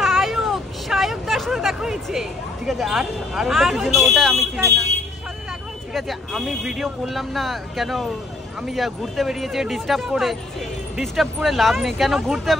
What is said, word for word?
শায়ক শায়কদার সাথে দেখা হয়েছে। ঠিক আছে, আর আর ওটা কি ছিল ওটা আমি চিনি না। ঠিক আছে, আমি ভিডিও করলাম না কেন, আমি যা ঘুরতে বেরিয়েছে ডিস্টার্ব করে ডিস্টার্ব করে লাভ নেই, কেন ঘুরতে